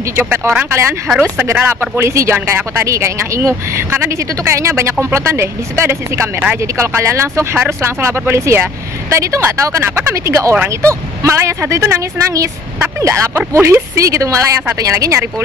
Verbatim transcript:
dicopet orang, kalian harus segera lapor polisi, jangan kayak aku tadi kayak ngah-inguh. Karena di situ tuh kayaknya banyak komplotan deh. Di situ ada sisi kamera, jadi kalau kalian langsung harus langsung lapor polisi ya. Tadi tuh nggak tahu kenapa kami tiga orang itu malah yang satu itu nangis-nangis, tapi nggak lapor polisi gitu, malah yang satunya lagi nyari polisi.